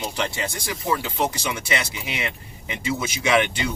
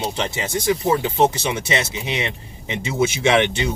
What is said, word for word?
multitask. It's important to focus on the task at hand and do what you got to do